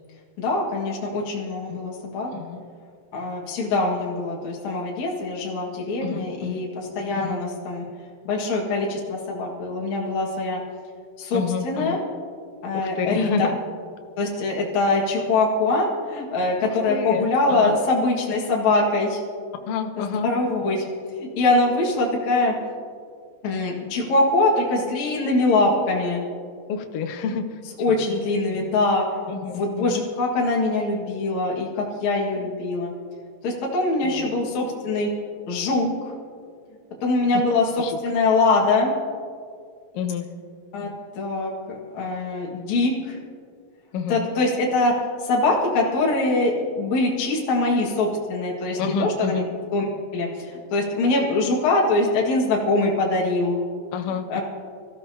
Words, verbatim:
Да, конечно, очень много было собак. Мгм. А, всегда у меня было, то есть с самого детства я жила в Мгм, деревне, мгм, и постоянно у мгм. нас там большое количество собак было. У меня была своя Мгм, собственная, мгм. Ух э, ты. Рита. То есть, э, это чихуахуа, э, Ух которая ты. погуляла Ага. с обычной собакой, Ага, с ага. дворовой. И она вышла такая, м, чихуахуа, только с длинными лапками. Ух ты. С Чего очень себе. длинными, да. Мгм, Вот, боже, мгм. как она меня любила и как я ее любила. То есть потом у меня еще был собственный жук, потом у меня была Жук. собственная Лада. Мгм, А, так, э, Дик. То мгм. то есть это собаки, которые были чисто мои собственные, то есть не то, Мгм, что они мгм. в доме были. То есть мне жука, то есть один знакомый подарил. Ага.